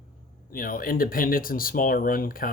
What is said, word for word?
you know, independents and smaller run